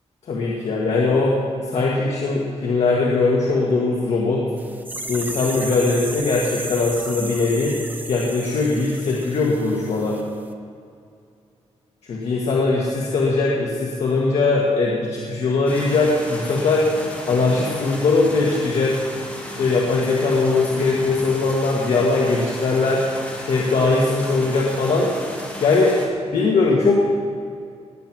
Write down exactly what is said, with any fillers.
Tabii ki ya. Yani o science fiction filmlerde görmüş olduğumuz robot insan mücadelesine gerçekten aslında bir nevi yaklaşıyor gibi hissettiriyor bu konuşmalar. Çünkü insanlar işsiz kalacak, işsiz kalınca e, bir çıkış yolu arayacak, bu sefer anarşist gruplar ortaya çıkacak. İşte yapay zekanın olması gerektiği sorunlar, bir yandan geliştirenler hep daha iyisi olacak falan. Yani bilmiyorum, çok